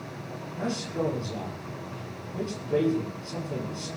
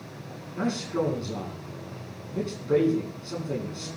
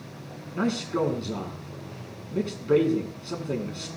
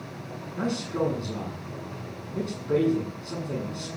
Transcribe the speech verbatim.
Nice goings on. Mixed bathing, something